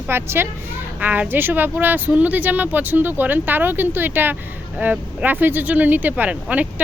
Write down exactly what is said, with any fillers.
পাচ্ছেন। আর যেসব আপুরা সুন্নতি জামা পছন্দ করেন তারাও কিন্তু এটা রাফেজের জন্য নিতে পারেন, অনেকটা